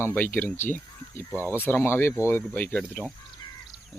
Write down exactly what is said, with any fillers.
Bike இருந்துச்சு. இப்போ அவசரமாகவே போகிறதுக்கு பைக் எடுத்துட்டோம்.